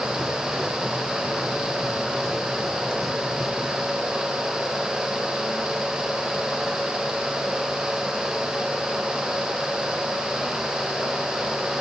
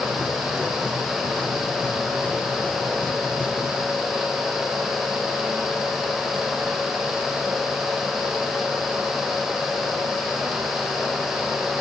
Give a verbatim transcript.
(no speech)